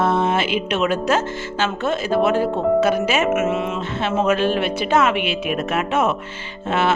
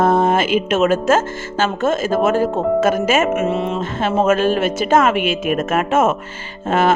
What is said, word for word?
ഇട്ട് കൊടുത്ത് നമുക്ക് ഇതുപോലൊരു കുക്കറിൻ്റെ മുകളിൽ വെച്ചിട്ട് ആവി കയറ്റിയെടുക്കാം കേട്ടോ.